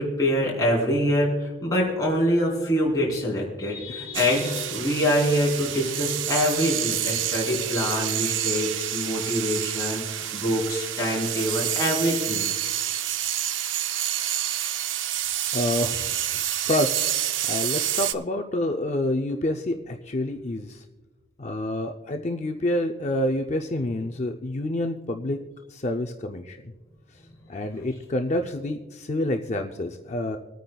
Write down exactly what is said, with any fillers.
prepare every year, but only a few get selected. And we are here to discuss everything: study plan, mistakes, motivation, books, timetable, everything. Uh, First, uh, let's talk about uh, uh, U P S C actually is. Uh, I think U P S, uh, U P S C means uh, Union Public Service Commission, and it conducts the civil exams. Uh,